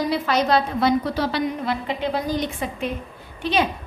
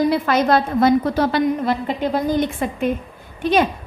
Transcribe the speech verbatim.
में फाइव आता, वन को तो अपन वन का टेबल नहीं लिख सकते, ठीक है।